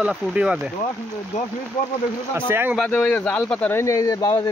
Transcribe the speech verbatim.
ফুটি বাদে দশ মিনিট পর পর দেখো আর স্যাং বাদে ওই যে জাল পাতা রইনি এই যে বাবা